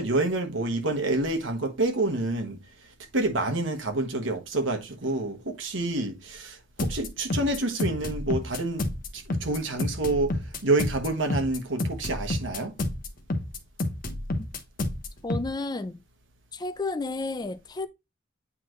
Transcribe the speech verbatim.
여행을 뭐 이번 엘에이 간 거 빼고는 특별히 많이는 가본 적이 없어가지고 혹시 혹시 추천해 줄 수 있는 뭐 다른 좋은 장소 여행 가볼 만한 곳 혹시 아시나요? 저는 최근에 태,